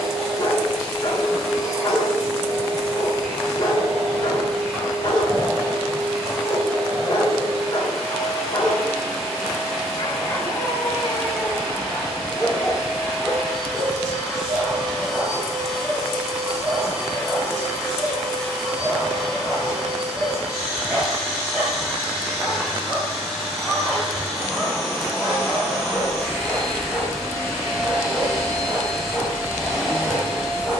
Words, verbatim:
(no speech)